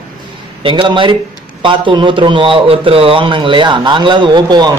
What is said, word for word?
எங்களை மாதிரி பார்த்து இன்னொருத்தர் ஒன்று ஒருத்தர் வாங்கினாங்க இல்லையா, நாங்களாவது ஓப்போ வாங்கினோம்.